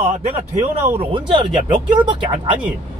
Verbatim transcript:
아, 내가 대연아우를 언제 하느냐? 몇 개월밖에 안, 아니